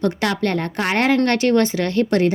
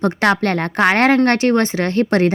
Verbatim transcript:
फक्त आपल्याला काळ्या रंगाचे वस्त्र हे परिधान